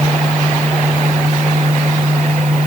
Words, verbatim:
(no speech)